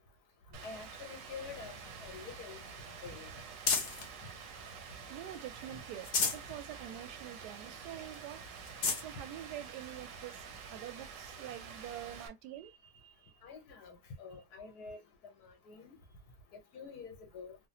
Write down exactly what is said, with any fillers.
I actually figured out a little earlier. No judgment here. It was an emotional journey. So what? So have you read any of this other books like The Martian? I have. Uh, I read The Martin a few years ago.